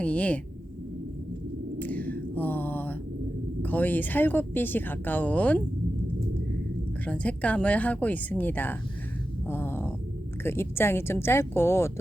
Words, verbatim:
이 어, 거의 살구빛이 가까운 그런 색감을 하고 있습니다. 어, 그 입장이 좀 짧고 또